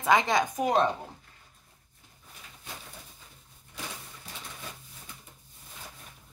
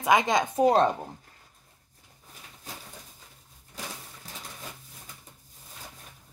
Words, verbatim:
I got four of them.